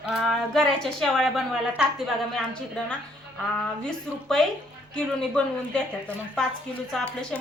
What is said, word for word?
गऱ्याच्या शेवाळ्या बनवायला टाकते बघा मी. आमच्या इकडं ना वीस रुपये किलोनी बनवून देतात. मग पाच किलोचं आपलं